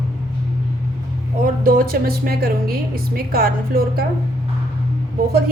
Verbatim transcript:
और दो चम्मच मैं करूँगी इसमें कॉर्नफ्लोर का। बहुत ही